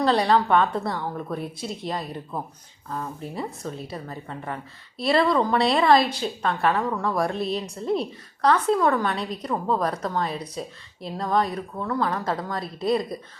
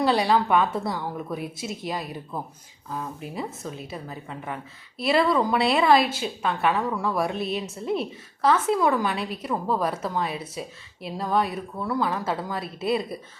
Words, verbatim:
எல்லாம் பார்த்ததும் அவங்களுக்கு ஒரு எச்சரிக்கையாக இருக்கும் அப்படின்னு சொல்லிட்டு அது மாதிரி பண்ணுறாங்க. இரவு ரொம்ப நேரம் ஆயிடுச்சு, தான் கணவர் இன்னும் வரலையேன்னு சொல்லி காசிமோட மனைவிக்கு ரொம்ப வருத்தமாக ஆயிடுச்சு. என்னவா இருக்கும்னு மனம் தடுமாறிக்கிட்டே இருக்குது.